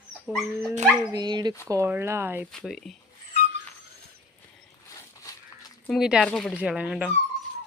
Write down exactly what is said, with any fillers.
Full വീട് കൊള്ളായിപ്പോയി. നമുക്ക് ഈ ടാർപ്പ പിടിച്ച് കളയാം കേട്ടോ.